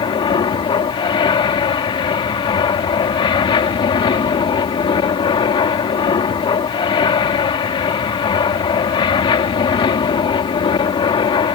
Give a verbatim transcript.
(no speech)